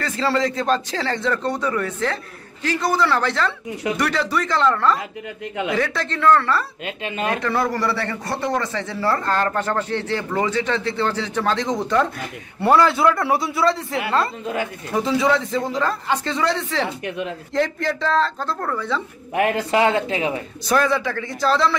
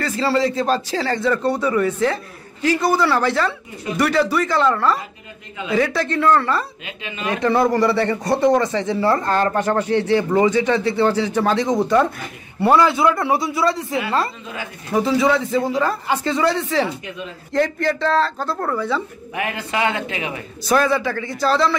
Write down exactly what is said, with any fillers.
স্ক্রিনে আমরা দেখতে পাচ্ছেন এক জোড়া কবুতর রয়েছে, কিং কবুতর না ভাইজান? দুইটা দুই কালার না? রেডটা কি নর না? রেডটা নর বন্ধুরা, দেখেন কত বড় সাইজের নর। আর পাশাপাশি এই যে ব্লোর যেটা দেখতে পাচ্ছেন হচ্ছে মাদি কবুতর। মনে হয় জোড়াটা নতুন জোড়া দিচ্ছেন না? নতুন জোড়া দিচ্ছে বন্ধুরা, আজকে জোড়া দিচ্ছেন। এই পেয়ারটা কত পড়বে ভাইজান? ছয় হাজার টাকা ভাই। ছয় হাজার টাকা কি চাওয়া দাম?